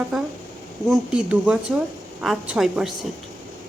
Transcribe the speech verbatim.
টাকা, গুণটি দু বছর আর ছয় পার্সেন্ট।